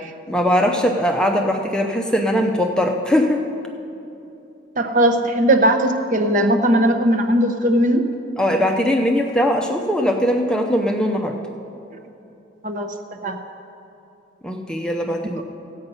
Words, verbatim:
ما بعرفش ابقى قاعده براحتي كده، بحس ان انا متوتره. طب خلاص، تحب ابعتلك المطعم اللي انا باكل من عنده اطلب منه؟ اه ابعتيلي المنيو بتاعه اشوفه، ولو كده ممكن اطلب منه النهارده. خلاص اتفقنا. اوكي يلا بعدين.